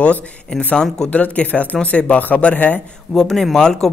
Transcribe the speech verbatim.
इंसान कुदरत के फैसलों से बाखबर है, वो अपने माल को